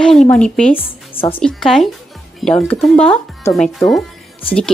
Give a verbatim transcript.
Bahan yang manipis, sos ikan, daun ketumbar, tomato, sedikit